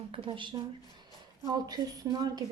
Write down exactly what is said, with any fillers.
arkadaşlar. Altı üstü nar gibi